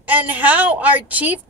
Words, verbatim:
and how our chief